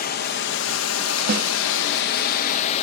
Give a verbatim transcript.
(no speech)